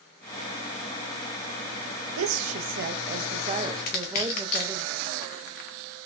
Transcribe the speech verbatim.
This, she said, as desirous to avoid regretting it.